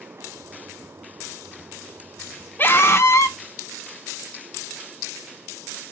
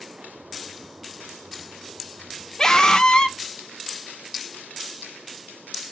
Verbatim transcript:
(no speech)